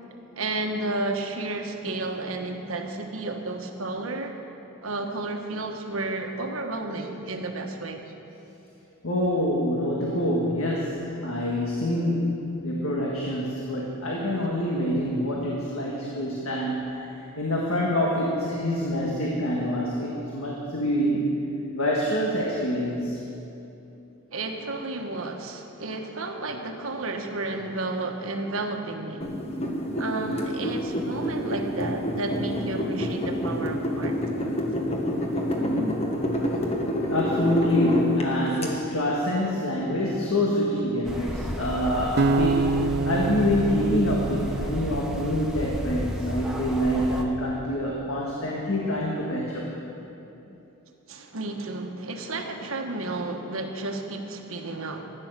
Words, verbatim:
And the sheer scale and intensity of those color uh, color fields were overwhelming in the best way. Oh, Rothko, yes, I've seen reproductions, but I can only imagine what it's like to stand in the front of it, his massive canvas. It must be visceral experience. It truly was. It felt like the colors were envelo- enveloping me. Um, it's moment like that that make you appreciate the power of art. Absolutely, and it transcends language so significant. Uh, we have you been keeping up with any of new tech trends? I feel like I'm conti- constantly trying to catch up. Me too. It's like a treadmill that just keeps speeding up.